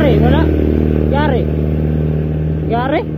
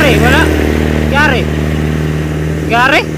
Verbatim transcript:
Wala. Gari. Gari.